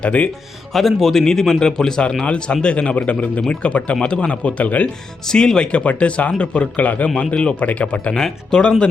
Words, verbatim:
அதன்போது நீதிமன்ற போலீசாரினால் சந்தேக நபரிடமிருந்து மீட்கப்பட்ட மதுபான போத்தல்கள் சீல் வைக்கப்பட்டு சான்று பொருட்களாக மன்றில் ஒப்படைக்கப்பட்டன. தொடர்ந்து